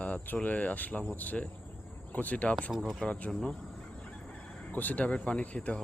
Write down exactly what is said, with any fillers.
চলে আসলাম হচ্ছে কচি ডাব সংগ্রহ করার জন্য। কচি ডাবের পানি খেতে হবে।